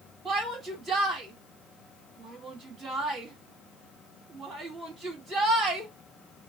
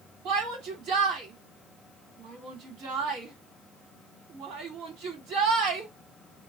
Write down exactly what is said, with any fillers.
Why won't you die? Why won't you die? Why won't you die?